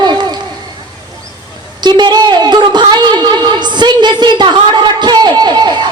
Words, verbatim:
कि मेरे गुरु भाई सिंह सी दहाड़ रखे